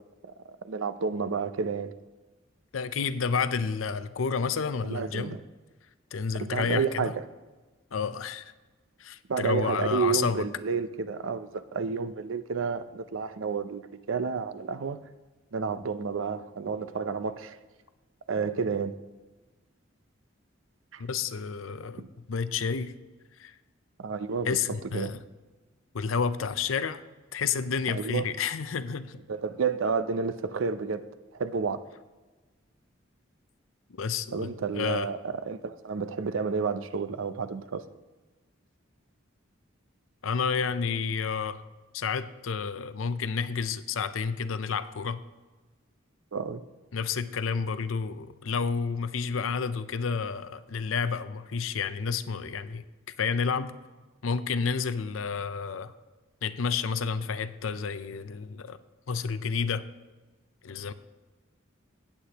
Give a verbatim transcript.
نلعب دومنا بقى كده يعني. ده اكيد، ده بعد ال- الكورة مثلا ولا لازم ده. الجيم؟ تنزل بعد تريح اي كده. حاجه. اه. بعد اي تروق حاجه، على اي يوم اعصابك. بالليل كده، اه بالظبط، اي يوم بالليل كده نطلع احنا والرجاله على القهوه، نلعب دومنا بقى، نقعد نتفرج على ماتش، آه كده يعني. بس آه، كوباية شاي. ايوه تحس بالظبط كده. آه، والهوا بتاع الشارع، تحس الدنيا بخير. ايوه ده ده بجد، اه الدنيا لسه بخير بجد، حبوا بعض. بس طب انت ال... آه، انت مثلا بتحب تعمل ايه بعد الشغل او بعد الدراسه؟ انا يعني آه، ساعات آه، ممكن نحجز ساعتين كده نلعب كورة. آه، نفس الكلام برضو. لو مفيش بقى عدد وكده للعب، او مفيش يعني ناس م- يعني كفاية نلعب، ممكن ننزل آه، نتمشى مثلا في حتة زي ال- مصر الجديدة، الزم